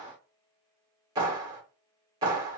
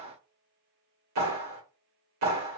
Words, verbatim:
(no speech)